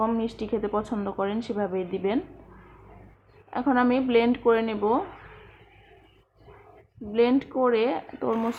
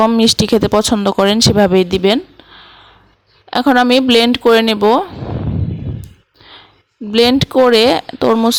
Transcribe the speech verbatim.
মিষ্টি খেতে পছন্দ করেন সেভাবেই দিবেন। এখন আমি ব্লেন্ড করে নেব। ব্লেন্ড করে তরমুজ